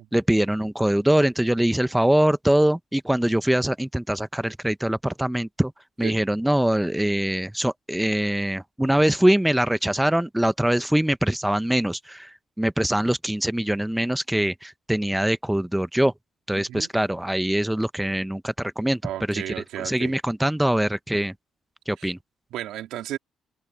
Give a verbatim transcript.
le pidieron un codeudor, entonces yo le hice el favor, todo, y cuando yo fui a sa- intentar sacar el crédito del apartamento, me Sí. dijeron, no, eh, so- eh, una vez fui, me la rechazaron, la otra vez fui, me prestaban menos, me prestaban los quince millones menos que tenía de codeudor yo. Entonces, pues Ujú. claro, ahí eso es lo que nunca te recomiendo, Ok, pero si quieres, ok, ok. seguirme contando a ver qué, qué opino. Bueno, entonces